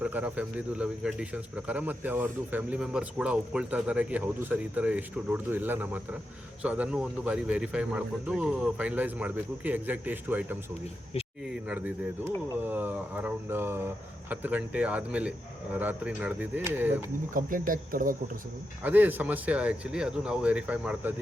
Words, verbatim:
ಪ್ರಕಾರ ಫ್ಯಾಮಿಲಿದು loving conditions ಪ್ರಕಾರ, ಮತ್ತು ಅವ್ರದ್ದು ಫ್ಯಾಮಿಲಿ ಮೆಂಬರ್ಸ್ ಕೂಡ ಒಪ್ಕೊಳ್ತಾ ಇದ್ದಾರೆ ಕಿ ಹೌದು ಸರ್ ಈ ಥರ ಎಷ್ಟು ದೊಡ್ಡದು ಇಲ್ಲ ನಮ್ಮ ಹತ್ರ. ಸೊ ಅದನ್ನು ಒಂದು ಬಾರಿ ವೆರಿಫೈ ಮಾಡಿಕೊಂಡು ಫೈನಲೈಸ್ ಮಾಡಬೇಕು ಕಿ ಎಕ್ಸಾಕ್ಟ್ ಎಷ್ಟು ಐಟಮ್ಸ್ ಹೋಗಿದೆ. ನಡೆದಿದೆ ಇದು ಅರೌಂಡ್ ಹತ್ತು ಗಂಟೆ ಆದಮೇಲೆ ರಾತ್ರಿ ನಡೆದಿದೆ. ಕಂಪ್ಲೇಂಟ್ ಯಾಕೆ ತಡವಾಗಿ ಕೊಟ್ಟರು ಸರ್? ಅದೇ ಸಮಸ್ಯೆ ಆ್ಯಕ್ಚುಲಿ, ಅದು ನಾವು ವೆರಿಫೈ ಮಾಡ್ತಾ ಇದ್ದೀವಿ.